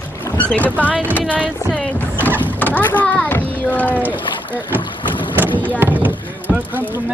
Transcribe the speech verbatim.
Say goodbye to the United States. Bye bye to your the, the United States. Welcome to